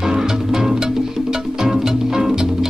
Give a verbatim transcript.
(no speech)